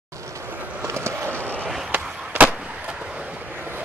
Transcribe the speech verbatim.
(no speech)